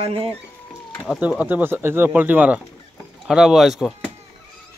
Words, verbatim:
अते अते बस इधर पलटी मारा, हटा हुआ इसको।